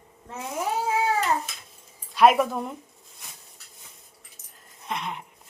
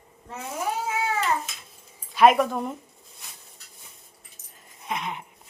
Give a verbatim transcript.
खाएको त हुनु